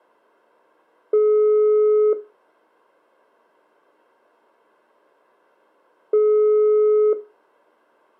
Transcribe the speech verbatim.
(no speech)